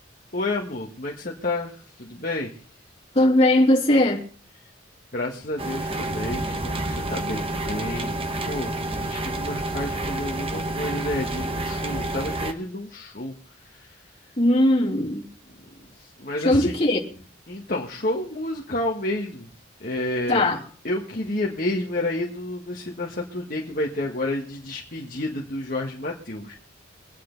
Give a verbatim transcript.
Oi, amor, como é que você tá? Tudo bem? Tudo bem, você? Graças a Deus, tudo bem. Você tá bem também? Pô, acho que mais tarde fazer alguma coisa, né? De show. Tava querendo ir num show. Hum, Mas show de assim, quê? então, show musical mesmo. É, Tá. eu queria mesmo era ir no, nesse, nessa turnê que vai ter agora de despedida do Jorge Mateus.